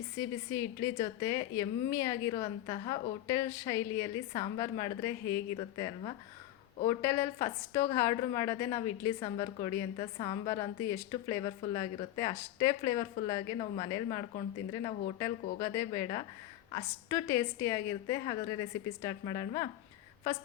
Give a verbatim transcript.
ಬಿಸಿ ಬಿಸಿ ಇಡ್ಲಿ ಜೊತೆ ಯಮ್ಮಿಯಾಗಿರುವಂತಹ ಹೋಟೆಲ್ ಶೈಲಿಯಲ್ಲಿ ಸಾಂಬಾರು ಮಾಡಿದ್ರೆ ಹೇಗಿರುತ್ತೆ ಅಲ್ವಾ. ಹೋಟೆಲಲ್ಲಿ ಫಸ್ಟೋಗಿ ಆರ್ಡ್ರ್ ಮಾಡೋದೇ ನಾವು ಇಡ್ಲಿ ಸಾಂಬಾರು ಕೊಡಿ ಅಂತ. ಸಾಂಬಾರು ಅಂತೂ ಎಷ್ಟು ಫ್ಲೇವರ್ಫುಲ್ಲಾಗಿರುತ್ತೆ, ಅಷ್ಟೇ ಫ್ಲೇವರ್ಫುಲ್ಲಾಗಿ ನಾವು ಮನೇಲಿ ಮಾಡ್ಕೊಂಡು ತಿಂದರೆ ನಾವು ಹೋಟೆಲ್ಗೆ ಹೋಗೋದೇ ಬೇಡ, ಅಷ್ಟು ಟೇಸ್ಟಿಯಾಗಿರುತ್ತೆ. ಹಾಗಾದರೆ ರೆಸಿಪಿ ಸ್ಟಾರ್ಟ್ ಮಾಡೋಣವಾ. ಫಸ್ಟ್